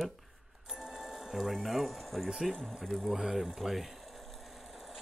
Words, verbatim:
And right now, like you see, I can go ahead and play